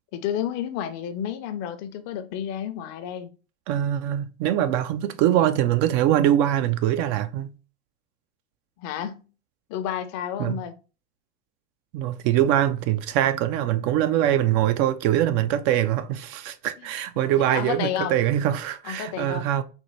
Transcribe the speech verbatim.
Thì tôi tới muốn đi nước ngoài này mấy năm rồi tôi chưa có được đi ra nước ngoài đây. À, nếu mà bà không thích cưỡi voi thì mình có thể qua Dubai mình cưỡi Đà Lạt không? Hả? Dubai xa quá ông ơi. Rồi, thì Dubai thì xa cỡ nào mình cũng lên máy bay mình ngồi thôi, chủ yếu là mình có tiền không. Qua Dubai Ông có chứ mình tiền có không? tiền hay không? Ông có tiền Ờ, không? không,